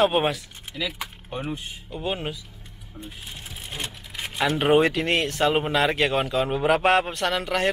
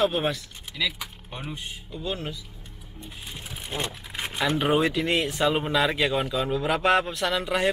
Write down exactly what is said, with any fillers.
Apa Mas? Ini bonus. Oh, bonus. Bonus. Oh. Android ini selalu menarik ya kawan-kawan. Beberapa pesanan terakhir